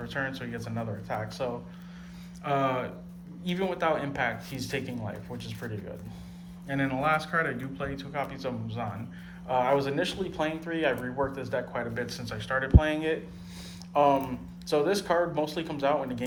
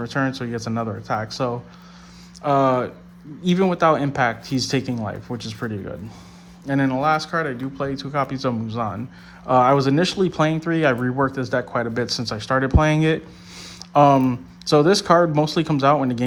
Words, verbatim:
return, so he gets another attack. So uh, even without impact, he's taking life, which is pretty good. And in the last card, I do play two copies of Muzan. Uh, I was initially playing three. I've reworked this deck quite a bit since I started playing it. Um, so this card mostly comes out when the game